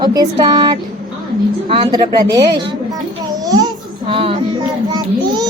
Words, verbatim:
Okay start. Andhra Pradesh,